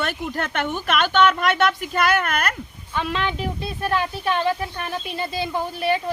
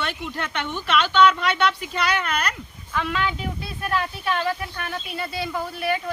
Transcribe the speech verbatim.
उठता हूँ काल तो भाई बाप सिखाए हैं। अम्मा ड्यूटी से राती का आवत खाना पीना दे बहुत लेट हो